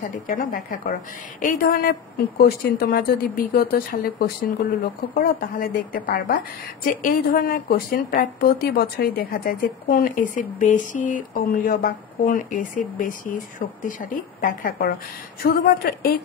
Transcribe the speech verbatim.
কেন ব্যাখ্যা করো। এই ধরনের কোশ্চেন তোমরা যদি বিগত সালের কোশ্চেনগুলো লক্ষ্য করো তাহলে দেখতে পারবা যে এই ধরনের কোশ্চেন প্রায় প্রতি বছরই দেখা যায় যে কোন অ্যাসিড বেশি অম্লীয় বা কোন অ্যাসিড বেশি শক্তিশালী ব্যাখ্যা করো। শুধুমাত্র এই